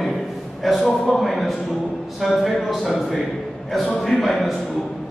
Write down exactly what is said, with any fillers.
S O four minus two, sulfate or sulfate, S O three minus two,